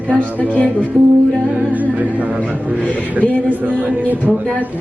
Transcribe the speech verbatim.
Takiego w górach, wiele z nim nie pogada.